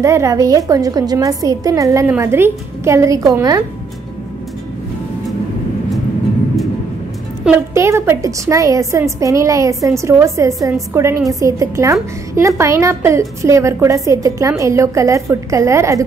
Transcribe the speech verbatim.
இந்த ரவையை கொஞ்சம் கொஞ்சமாக சேர்த்து நல்லா இந்த மாதிரி கிளறிக்கோங்க. உங்களுக்கு தேவைப்பட்டுச்சுன்னா essence, vanilla essence, rose essence கூட நீங்கள் சேர்த்துக்கலாம். இல்லை பைனாப்பிள் ஃப்ளேவர் கூட சேர்த்துக்கலாம், எல்லோ கலர் ஃபுட் கலர் அது